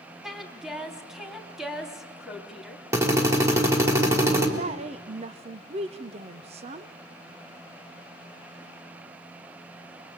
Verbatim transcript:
Can't guess, can't guess, crowed Peter. That ain't nothing we can game, son.